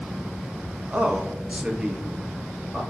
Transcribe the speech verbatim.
"Oh," said he,